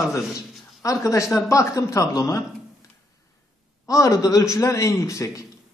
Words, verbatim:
Arkadaşlar baktım tabloma. Ağrı'da ölçüler en yüksek.